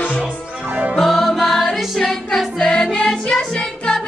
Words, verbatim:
Siostro? Bo Marysieńka chce mieć Jasieńka.